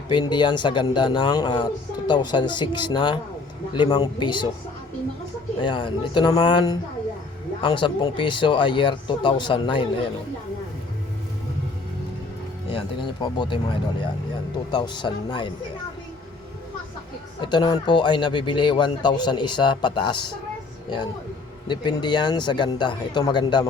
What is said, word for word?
Depende yan sa ganda ng uh, two thousand six na limang piso. Ayan, ito naman ang sampung piso ay year two thousand nine. Ayan o. Ayan, tingnan nyo po mabuti mga idol. Ayan, ayan, two thousand nine. Ito naman po ay nabibili one thousand isa pataas. Ayan, depende yan sa ganda. Ito maganda.